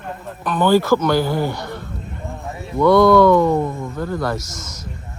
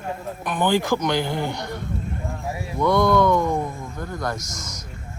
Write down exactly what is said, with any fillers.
मोही खूप मोही. Whoa, very nice.